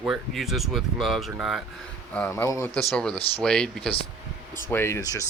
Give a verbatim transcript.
wear, use this with gloves or not. Um, I went with this over the suede because the suede is just